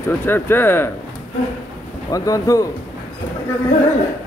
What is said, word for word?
Cep cep cep. One two one two.